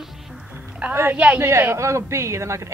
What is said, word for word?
Uh, yeah, you yeah, did. I got B and then like an